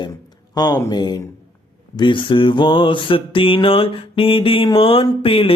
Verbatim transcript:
ஆமேன். விசுவாசத்தினால் நீதிமான் பிழை